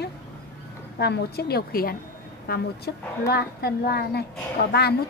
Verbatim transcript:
và một chiếc điều khiển và một chiếc loa, thân loa này có ba nút